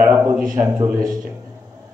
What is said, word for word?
প্যারা পজিশন চলে এসছে।